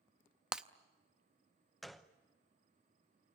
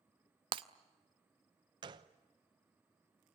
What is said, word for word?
(no speech)